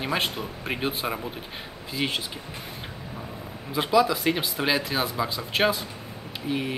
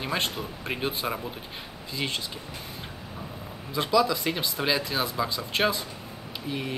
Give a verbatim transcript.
понимать, что придется работать физически. Зарплата в среднем составляет тринадцать баксов в час. И